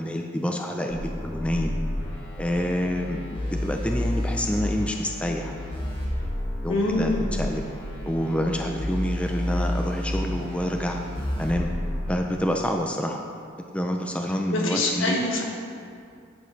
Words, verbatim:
باص على الإلكترونية. آآ بتبقى الدنيا يعني باحس إن أنا إيه مش مستريّح، يوم كده إمم. متشقلب وما باعملش حاجة في يومي غير إن أنا أروح الشغل وأرجع أنام، فبتبقى صعبة الصراحة، حتّة إن أنا أفضل سهران ما لغاية فيش الليل. أي